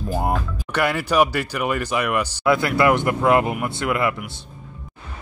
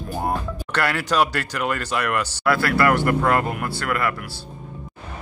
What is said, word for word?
Okay, I need to update to the latest i O S. I think that was the problem. Let's see what happens.